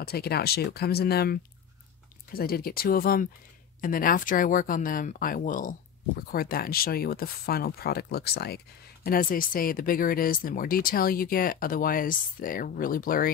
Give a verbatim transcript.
I'll take it out, show you what comes in them, because I did get two of them. And then after I work on them, I will record that and show you what the final product looks like. And as they say, the bigger it is, the more detail you get. Otherwise, they're really blurry.